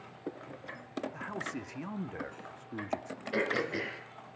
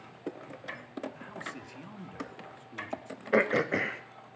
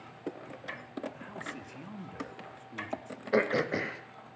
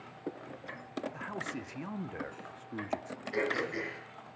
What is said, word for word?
The house is yonder, Scrooge explained.